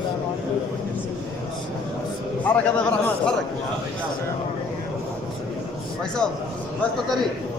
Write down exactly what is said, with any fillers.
حرك يا عبد الرحمن، حرك. فيصل، فيصل الطريق.